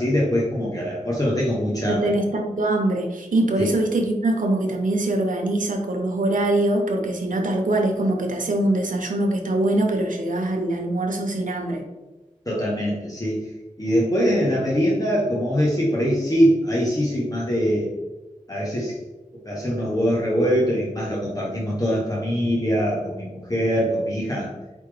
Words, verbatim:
y después como que al almuerzo no tengo mucha No hambre. tenés tanto hambre. Y por eso, Sí, viste que uno es como que también se organiza con los horarios, porque si no, tal cual, es como que te hace un desayuno que está bueno, pero llegás al almuerzo sin hambre. totalmente, sí. Y después en la merienda, como vos decís, por ahí sí, ahí sí soy más de, a veces hacer unos huevos revueltos y más lo compartimos todo en familia, con mi mujer, con mi hija.